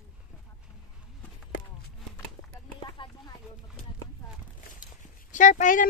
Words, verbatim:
Pag nilakad mo ngayon, mag ginagawa sa... Sharp, ayun